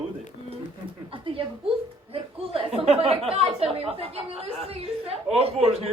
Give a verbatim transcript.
А ти як був Геркулесом перекачаним, таким і лишився. Обожнюю.